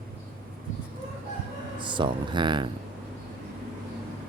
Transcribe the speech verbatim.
สองห้า